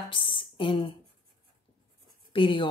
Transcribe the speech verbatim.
in video